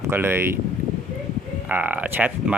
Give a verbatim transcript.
ก็เลยแชทมา